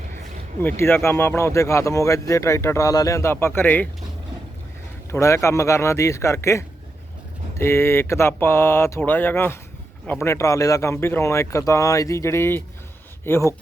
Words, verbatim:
ਮਿੱਟੀ ਦਾ ਕੰਮ ਆਪਣਾ ਉੱਥੇ ਖਤਮ ਹੋ ਗਿਆ ਜਿੱਥੇ ਟਰੈਕਟਰ ਟਰਾਲਾ ਲਿਆਂਦਾ ਆਪਾਂ ਘਰੇ ਥੋੜ੍ਹਾ ਜਿਹਾ ਕੰਮ ਕਰਨਾ ਦੀ ਇਸ ਕਰਕੇ। ਅਤੇ ਇੱਕ ਤਾਂ ਆਪਾਂ ਥੋੜ੍ਹਾ ਜਿਹਾ ਆਪਣੇ ਟਰਾਲੇ ਦਾ ਕੰਮ ਵੀ ਕਰਾਉਣਾ। ਇੱਕ ਤਾਂ ਇਹਦੀ ਜਿਹੜੀ ਇਹ ਹੁੱਕ